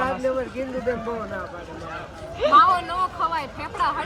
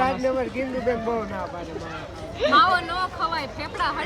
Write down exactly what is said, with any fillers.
આજને વર ગિંદુ બેન બહુ ના પાડે માવો નો ખવાય ફેફડા